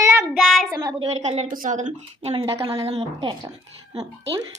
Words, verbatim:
Hello guys, നമ്മളെ പുതിയ ഒരു എല്ലാവർക്കും സ്വാഗതം. ഞാൻ ഉണ്ടാക്കാൻ പോകുന്നത് മുട്ട കേട്ടോ. മുട്ടയും